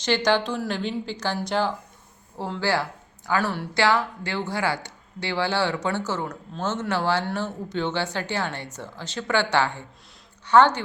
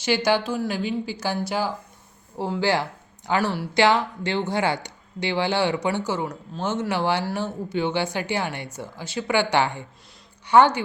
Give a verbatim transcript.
शेतातून नवीन पिकांच्या ओंब्या आणून त्या देवघरात देवाला अर्पण करून मग नवान्न उपयोगासाठी आणायचं अशी प्रथा आहे. हा दिवस